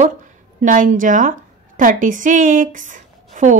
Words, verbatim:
nine ja thirty-six, four